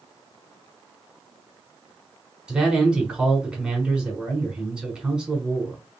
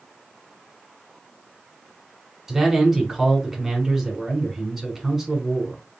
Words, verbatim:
To that end he called the commanders that were under him to a council of war,